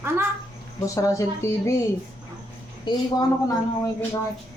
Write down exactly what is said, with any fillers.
Ana? Boss Russell T V. Eh, kung ano ko na, ano may bigay.